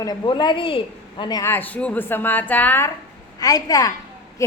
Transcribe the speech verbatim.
બોલાવી અને આ શુભ સમાચાર આપ્યા